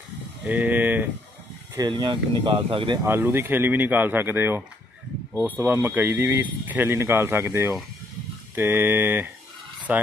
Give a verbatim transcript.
ਇਹ ਖੇਲੀਆਂ ਨਿਕਾਲ ਸਕਦੇ, ਆਲੂ ਦੀ ਖੇਲੀ ਵੀ ਨਿਕਾਲ ਸਕਦੇ ਹੋ, ਉਸ ਤੋਂ ਬਾਅਦ ਮਕਈ ਦੀ ਵੀ ਖੇਲੀ ਨਿਕਾਲ ਸਕਦੇ ਹੋ। ਤੇ